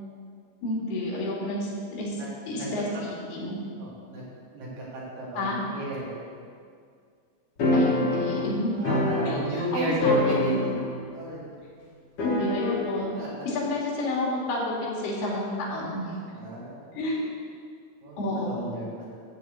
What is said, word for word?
Hindi, ayoko ng stress Nag stress nagka-cut eating. oh, nag nagka-cut ka ba ng Ah? hair? Ay hindi. Ah, yung Ako hair sa'kin fertility. Ay. hindi, ayoko. Isang beses lang ako magpagupit sa isang taon. Ah. Oh, Oo. no wonder pala.